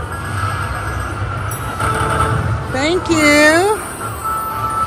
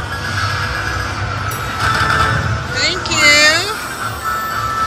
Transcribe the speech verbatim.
Thank you.